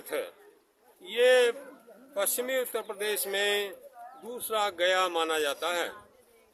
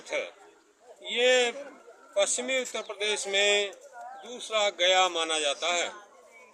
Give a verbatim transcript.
है। ये पश्चिमी उत्तर प्रदेश में दूसरा गया माना जाता है।